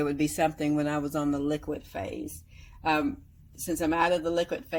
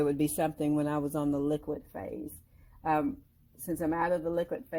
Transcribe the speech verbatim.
It would be something when I was on the liquid phase. Um, since I'm out of the liquid phase,